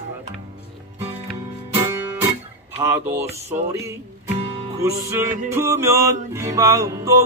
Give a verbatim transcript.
파도 소리 그 슬프면 이 마음도